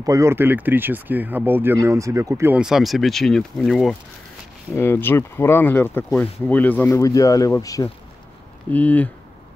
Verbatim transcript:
Поверт электрический, обалденный он себе купил, он сам себе чинит. У него э, джип Wrangler такой, вылизанный в идеале вообще. И